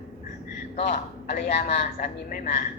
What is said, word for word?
ก็ภรรยามาสามีไม่มา